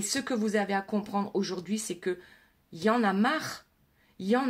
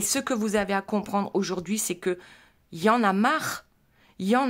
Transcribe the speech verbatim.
Ce que vous avez à comprendre aujourd'hui, c'est que il y en a marre. Il y en